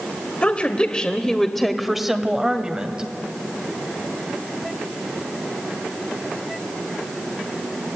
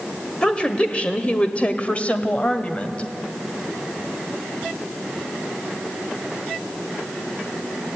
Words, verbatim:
Contradiction he would take for simple argument.